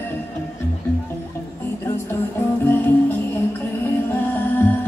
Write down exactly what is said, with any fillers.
Відростуть новенькі крила.